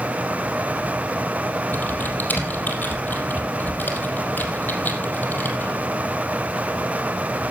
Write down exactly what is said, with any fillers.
(no speech)